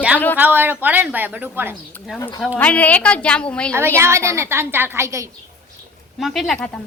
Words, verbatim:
જાંબુ ખાવા એનો પડે ને ભાઈ બધું પડે જાંબુ ખાવા મને એક જ જાંબુ મળી હવે જવા દે ને ત્રણ ચાર ખાઈ ગઈ માં કેટલા ખાતા